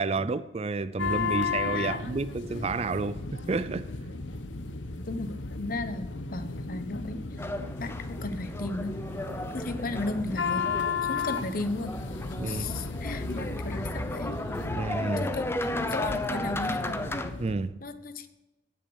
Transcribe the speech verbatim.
lò đúc tùm lum mì xèo và không biết tên phở nào luôn. Tôi ra là bảo phải nói bạn không cần phải tìm đâu, cứ thấy quán nào đông thì vào, không cần phải tìm luôn. Ừ. Ừ. Nó, nó chỉ